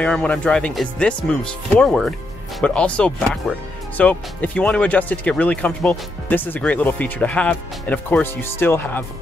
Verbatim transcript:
my arm when I'm driving is this moves forward, but also backward. So if you want to adjust it to get really comfortable, this is a great little feature to have. And of course, you still have